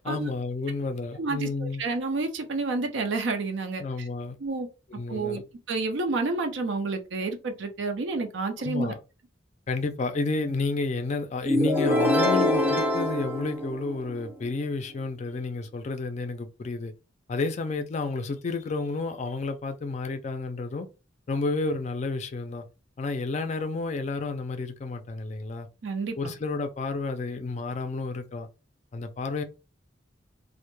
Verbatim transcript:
ஆமா, உண்மதான். மாத்தி ம். சொல்றேன். நான் முயற்சி பண்ணி வந்துட்டேன்ல அப்டின்னாங்க. ஆமா. ஓ! அப்போ உண்மதான். இப்ப எவ்ளோ மனமாற்றம் அவங்களுக்கு ஏற்பட்டிருக்கு அப்டின்னு எனக்கு ஆமா. ஆச்சரியமா இருக்கு. கண்டிப்பா. இது நீங்க என்ன அ நீங்க அவங்களுக்கு குடுத்தது எவ்வளோக்கு எவ்வளோ ஒரு பெரிய விஷயம்ன்றது நீங்க சொல்றதுலருந்து எனக்கு புரியுது. அதே சமயத்துல அவங்கள சுத்தி இருக்கிறவங்களும் அவங்கள பார்த்து மாறிட்டாங்கன்றதும் ரொம்பவே ஒரு நல்ல விஷயம் தான். ஆனா எல்லா நேரமும் எல்லாரும் அந்த மாரி இருக்க மாட்டாங்க இல்லைங்களா? ஒரு கண்டிப்பா. சிலரோட பார்வை அது மாறாமலும் இருக்கலாம். அந்த பார்வை